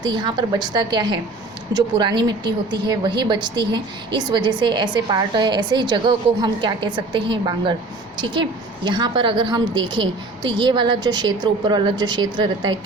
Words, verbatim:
तो यहाँ पर बचता क्या है, जो पुरानी मिट्टी होती है वही बचती है। इस वजह से ऐसे पार्ट है, ऐसे जगह को हम क्या कह सकते हैं, बांगर। ठीक है, यहाँ पर अगर हम देखें तो ये वाला जो क्षेत्र, ऊपर वाला जो क्षेत्र रहता है